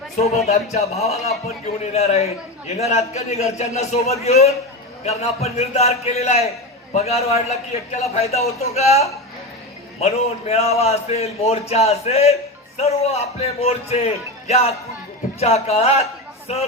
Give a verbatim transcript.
सोबत आमच्या भावाला आपण घेऊन येणार आहे. येणार आहात कधी घरच्यांना सोबत घेऊन? कारण आपण निर्धार केलेला आहे पगार वाढला की एकट्याला फायदा होतो का? म्हणून मेळावा असेल, मोर्चा असेल, सर्व आपले मोर्चे या पुढच्या काळात